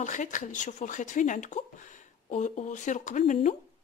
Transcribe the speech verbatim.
الخيط خلي شوفوا الخيط فين عندكم وسيروا قبل منه